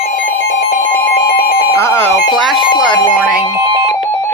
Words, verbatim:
Uh-oh, flash flood warning.